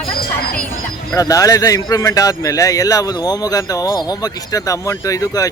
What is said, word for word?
ನಾಳೆ ಇಂಪ್ರೂವ್ಮೆಂಟ್ ಆದ್ಮೇಲೆ ಎಲ್ಲ ಒಂದು ಹೋಮಕ್ ಅಂತ ಹೋಮಕ್ ಇಷ್ಟಂತ ಅಮೌಂಟ್ ಇದಕ್ಕೆ